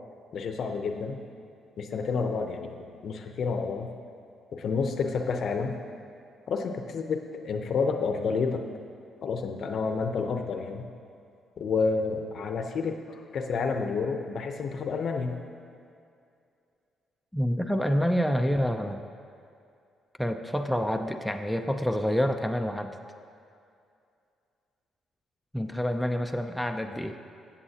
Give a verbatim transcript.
ده شيء صعب جدا، مش سنتين ورا بعض يعني، نسختين ورا بعض، وفي النص تكسب كاس عالم. خلاص انت بتثبت انفرادك وافضليتك، خلاص انت نوعا ما انت الافضل يعني. وعلى سيره كاس العالم واليورو، بحس منتخب المانيا منتخب ألمانيا هي كانت فترة وعدت، يعني هي فترة صغيرة كمان وعدت. منتخب ألمانيا مثلا قعد قد إيه؟